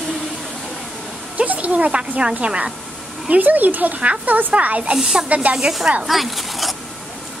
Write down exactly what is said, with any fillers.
You're just eating like that because you're on camera. Usually you take half those fries and shove them down your throat. Fine.